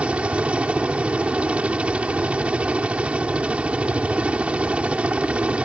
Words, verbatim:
(no speech)